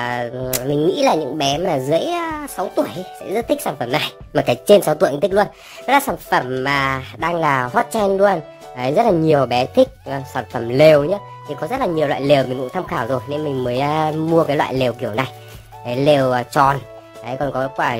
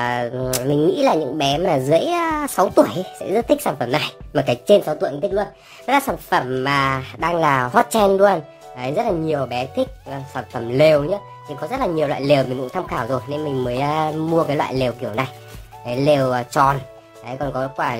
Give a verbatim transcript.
À, mình nghĩ là những bé mà dưới sáu tuổi sẽ rất thích sản phẩm này, mà cái trên sáu tuổi cũng thích luôn. Đó là sản phẩm mà đang là hot trend luôn. Đấy, rất là nhiều bé thích uh, sản phẩm lều nhá. Thì có rất là nhiều loại lều mình cũng tham khảo rồi nên mình mới uh, mua cái loại lều kiểu này. Đấy, lều uh, tròn. Đấy, còn có quả